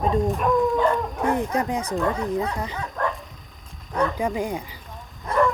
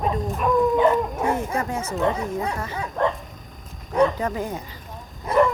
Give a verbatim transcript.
ไปดูที่เจ้าแม่โสระพีนะคะเจ้าแม่